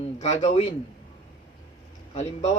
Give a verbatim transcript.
gagawin. Halimbawa,